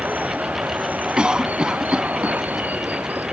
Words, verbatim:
(no speech)